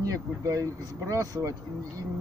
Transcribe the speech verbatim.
некуда их сбрасывать и